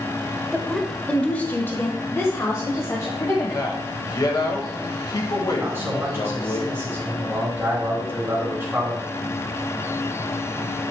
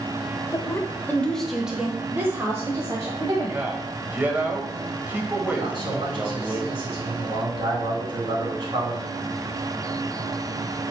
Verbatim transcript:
But what induced you to get this house into such a predicament? Now, get out, keep away. Not so much as the sickness has been a long time, or because other was trouble.